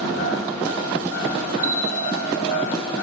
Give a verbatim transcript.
(no speech)